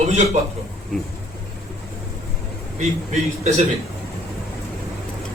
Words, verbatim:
অভিযোগপত্র B specific